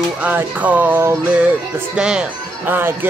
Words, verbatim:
I call it the stamp. I get